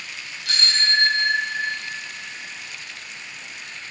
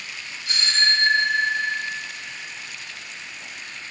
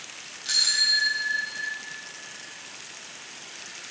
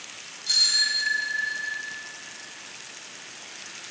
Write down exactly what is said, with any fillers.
(no speech)